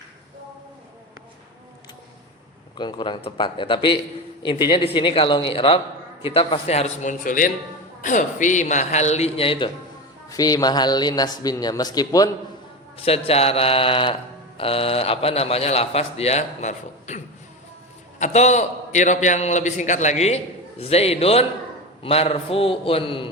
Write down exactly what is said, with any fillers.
Kurang tepat ya, tapi intinya di sini kalau ngi'rab kita pasti harus munculin fi mahallinya itu, fi mahalli nasbinnya, meskipun secara eh, apa namanya lafaz dia marfu. Atau i'rab yang lebih singkat lagi, Zaidun marfu'un